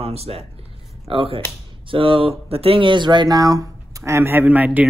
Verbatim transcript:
that. Okay, so the thing is, right now I'm having my dinner.